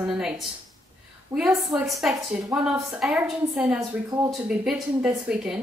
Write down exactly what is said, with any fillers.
two thousand eight. We also expected one of Ayrton Senna's record to be beaten this weekend.